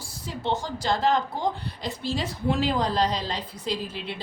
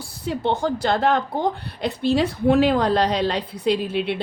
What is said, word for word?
उससे बहुत ज़्यादा आपको एक्सपीरियंस होने वाला है लाइफ से रिलेटेड।